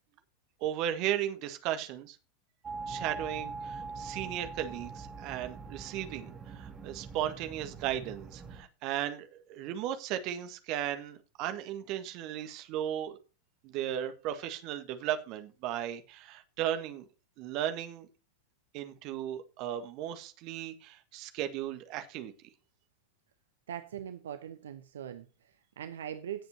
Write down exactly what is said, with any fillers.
Overhearing discussions, shadowing senior colleagues, and receiving uh, spontaneous guidance. And remote settings can unintentionally slow their professional development by turning learning into a mostly scheduled activity. That's an important concern. And hybrid